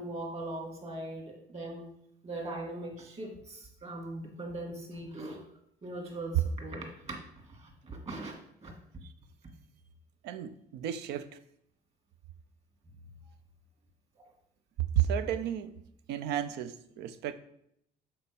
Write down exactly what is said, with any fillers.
walk alongside them, the dynamic shifts from dependency to mutual support. And this shift certainly enhances respect